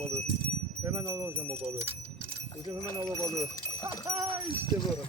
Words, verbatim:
balığı. Hemen al hocam o balığı. Hocam hemen al o balığı. İşte bu.